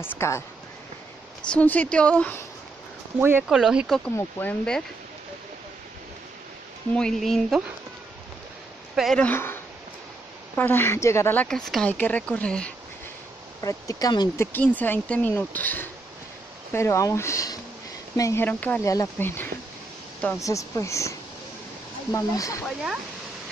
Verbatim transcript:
Cascada. Es un sitio muy ecológico, como pueden ver, muy lindo, pero para llegar a la cascada hay que recorrer prácticamente quince a veinte minutos, pero vamos, me dijeron que valía la pena, entonces pues vamos.